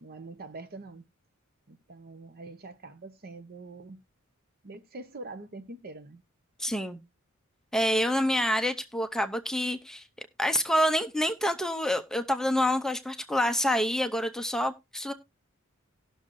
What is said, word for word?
não é muito aberta, não. Então, a gente acaba sendo meio que censurado o tempo inteiro, né? Sim. É, eu na minha área, tipo, acaba que a escola nem, nem tanto. Eu, eu tava dando aula no colégio particular, saí, agora eu tô só estudando